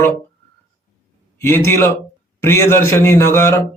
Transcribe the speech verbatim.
येथील प्रियदर्शनी नगर